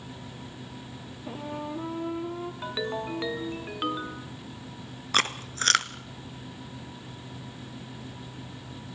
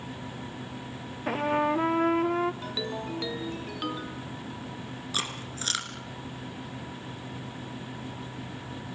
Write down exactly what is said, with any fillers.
(no speech)